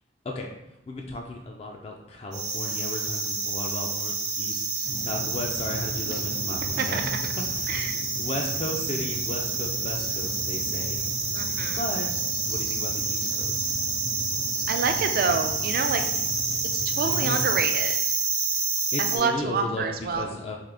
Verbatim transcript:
Okay, we've been talking a lot about California. We're talking a lot about Northeast, Southwest. Sorry, I had to do that with my West Coast cities, West Coast, Best Coast, they say. Mm-hmm. But what do you think about the East Coast? I like it though. You know, like it's totally underrated. Has It's a lot really to offer overlooked as because well. of